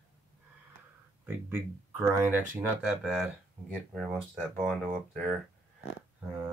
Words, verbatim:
Big, big grind. Actually, not that bad. I'm getting most of that Bondo up there. Uh,